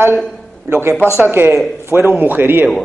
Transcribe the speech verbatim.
Lo que pasa que fuera un mujeriego.